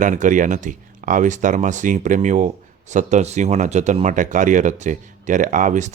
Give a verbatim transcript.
દાન કર્યા નથી। આ વિસ્તારમાં સિંહ પ્રેમીઓ સતત સિંહોના જતન માટે કાર્યરત છે, ત્યારે આ વિસ્તાર